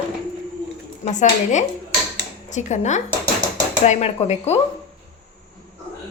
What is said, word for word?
ಮಸಾಲೆನೇ ಚಿಕನ್ನ fry ಮಾಡ್ಕೋಬೇಕು.